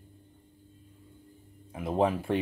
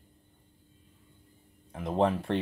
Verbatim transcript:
And the one pre